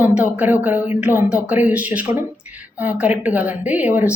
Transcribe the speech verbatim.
అంతా ఒక్కరే ఒకరు ఇంట్లో అంతా ఒక్కరే యూజ్ చేసుకోవడం కరెక్ట్ కాదండి. ఎవరు